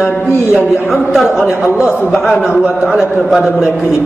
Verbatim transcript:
Nabi yang dihantar oleh Allah Subhanahu wa taala kepada mereka itu